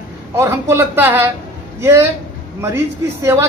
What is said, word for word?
और हमको लगता है ये मरीज की सेवा